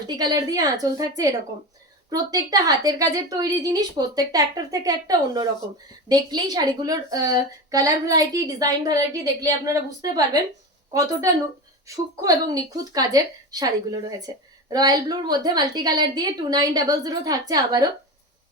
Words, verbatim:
Multi colour দিয়ে আঁচল থাকছে এরকম। প্রত্যেকটা হাতের কাজের তৈরি জিনিস, প্রত্যেকটা একটার থেকে একটা অন্যরকম। দেখলেই শাড়িগুলোর কালার ভ্যারাইটি, ডিজাইন ভ্যারাইটি দেখলে আপনারা বুঝতে পারবেন কতটা সূক্ষ্ম এবং নিখুঁত কাজের শাড়িগুলো রয়েছে। রয়্যাল ব্লুর মধ্যে মাল্টি কালার দিয়ে টু নাইন ডাবল জিরো থাকছে আবারও।